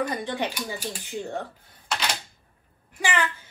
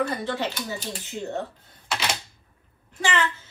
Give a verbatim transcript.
可能就可以听得进去了。那